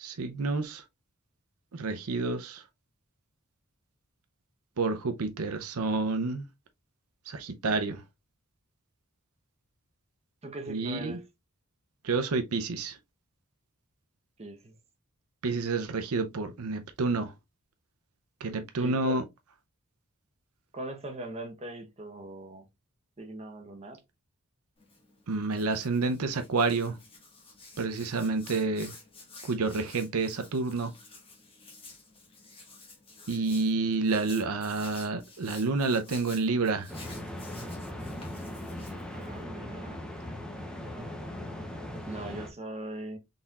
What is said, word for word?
Signos regidos por Júpiter son Sagitario. ¿Tú qué signo Y eres? yo soy Piscis. Piscis. Piscis es regido por Neptuno. Que ¿Y tú? Neptuno, ¿Cuál es tu ascendente y tu signo lunar? mm, el ascendente es Acuario, precisamente cuyo regente es Saturno. Y la, la, la luna la tengo en Libra. No, yo soy